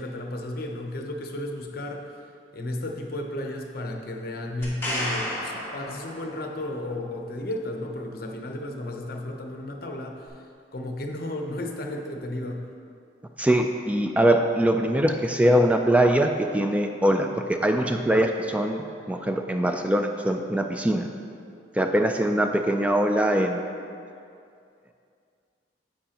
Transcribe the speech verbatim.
te la pasas bien, ¿no? ¿Qué es lo que sueles buscar en este tipo de playas para que realmente pues, pases un buen rato o, o te diviertas, ¿no? Porque pues al final de cuentas no vas a estar flotando en una tabla, como que no, no es tan entretenido. Sí, y a ver, lo primero es que sea una playa que tiene olas, porque hay muchas playas que son, como ejemplo en Barcelona, que son una piscina, que apenas tiene una pequeña ola en